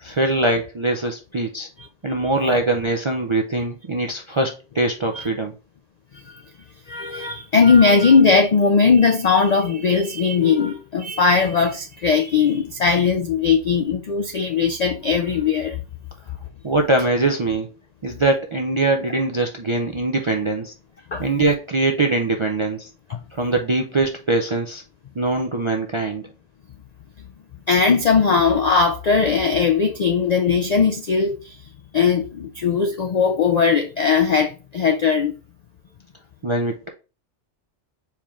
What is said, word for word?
felt like less a speech and more like a nation breathing in its first taste of freedom. And imagine that moment, the sound of bells ringing, uh, fireworks cracking, silence breaking into celebration everywhere. What amazes me is that India didn't just gain independence, India created independence from the deepest patience known to mankind. And somehow, after uh, everything, the nation still uh, choose hope over uh, hat- hatred. When we